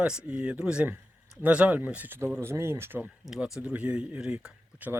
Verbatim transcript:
І, друзі, на жаль, ми всі чудово розуміємо, що двадцять другий рік почала